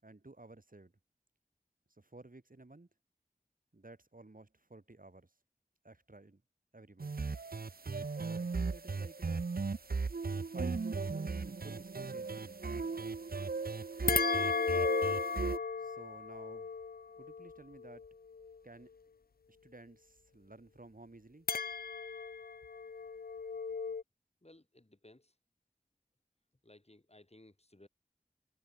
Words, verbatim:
and two hours saved. So four weeks in a month, that's almost forty hours extra in every month. So it is like a five to seven days. So now, could you please tell me that can students learn from home easily? Well, it depends. Like, if- I think students